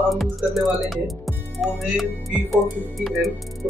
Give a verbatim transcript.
हम यूज करने वाले हैं वो है वी फोर फिफ्टी एम। तो